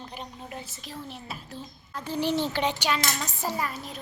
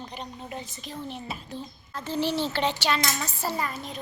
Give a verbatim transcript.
गरम नूडल्स घेऊन येईन दादू. दादूने इकडं चना मसाला आणि